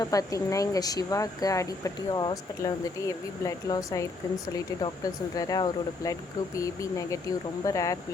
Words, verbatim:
பார்த்திங்கன்னா இங்கே சிவாவுக்கு அடிப்பட்டு ஹாஸ்பிட்டலில் வந்துட்டு ஹெவி பிளட் லாஸ் ஆகிருக்குன்னு சொல்லிட்டு டாக்டர் சொல்கிறாரு. அவரோட பிளட் குரூப் ஏபி நெகட்டிவ், ரொம்ப ரேர் பிளட்